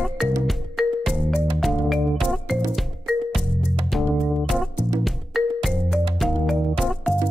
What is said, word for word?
(no speech)